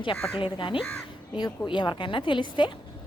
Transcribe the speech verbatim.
చెప్పట్లేదు, కానీ మీకు ఎవరికైనా తెలిస్తే